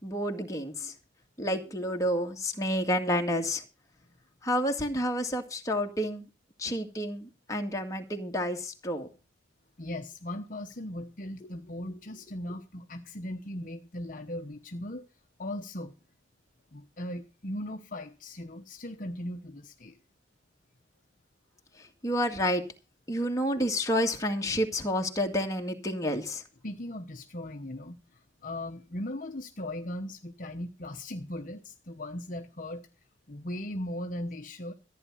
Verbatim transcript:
Board games like Ludo, Snake, and Ladders. Hours and hours of shouting, cheating, and dramatic dice throw. Yes, one person would tilt the board just enough to accidentally make the ladder reachable. Also, uh, you know, fights, you know, still continue to this day. You are right. You know, destroys friendships faster than anything else. Speaking of destroying, you know, um, remember those toy guns with tiny plastic bullets, the ones that hurt way more than they should?